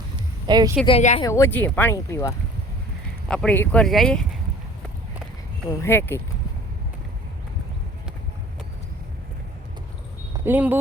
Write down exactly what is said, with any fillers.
એ સીધે જાય ઓજી પાણી પીવા. આપણે એકવાર જઈએ હે કે લીંબુ